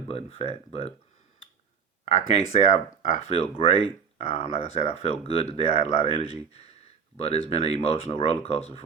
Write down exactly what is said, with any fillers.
button fat. But I can't say I, I feel great. Um, like I said, I felt good today. I had a lot of energy. But it's been an emotional roller coaster for